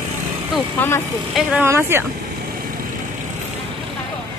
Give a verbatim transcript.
Tuh, Mamas tuh. Eh, ketemu Mamas ya?